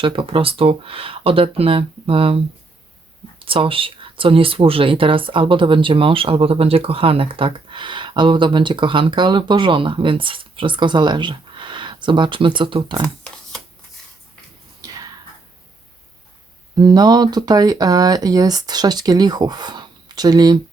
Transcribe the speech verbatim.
czy po prostu odetnę coś, co nie służy i teraz albo to będzie mąż, albo to będzie kochanek, tak? Albo to będzie kochanka, albo żona, więc wszystko zależy. Zobaczmy, co tutaj. No, tutaj jest sześć kielichów, czyli